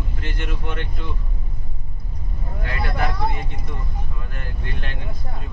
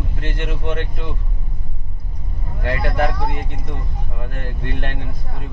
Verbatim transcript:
ব্রিজের উপর একটু গাড়িটা দাঁড় করিয়ে কিন্তু আমাদের গ্রিন লাইন